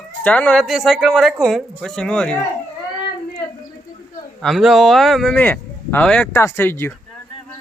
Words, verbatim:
ચાનો હતી સાયકલમાં રાખું પછી નો રહ્યું આમ જો હવે મમ્મી હવે એક તાસ થઈ ગયું